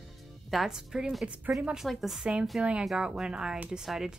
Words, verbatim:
that's pretty, it's pretty much like the same feeling I got when I decided